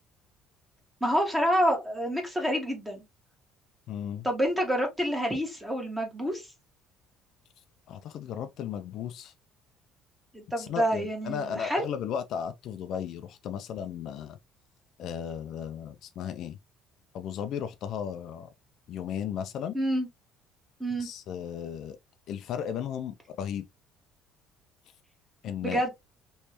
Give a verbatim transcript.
ما هو بصراحة ميكس غريب جدا. مم. طب انت جربت الهريس او المكبوس؟ اعتقد جربت المكبوس. بس طب انا ده يعني انا يعني انا حلو. اغلب الوقت قعدت في دبي. رحت مثلا آه اسمها ايه، ابو ظبي، رحتها يومين مثلا. امم. امم. بس آه الفرق بينهم رهيب. ان بجد.